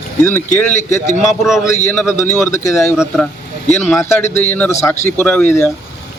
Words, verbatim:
ಇದನ್ನು ಕೇಳಲಿಕ್ಕೆ ತಿಮ್ಮಾಪುರ ಅವ್ರಿಗೆ ಏನಾರ ಧ್ವನಿವರ್ಧಕ ಇದೆಯಾ ಇವ್ರ ಹತ್ರ? ಏನು ಮಾತಾಡಿದ್ದು ಏನಾರ ಸಾಕ್ಷಿ ಪುರಾವೆ ಇದೆಯಾ?